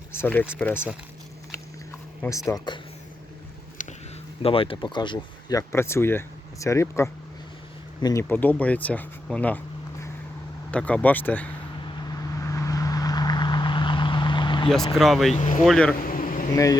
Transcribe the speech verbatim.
з Аліекспреса. Ось так. Давайте покажу, як працює ця рибка. Мені подобається. Вона така, бачите, яскравий колір в неї.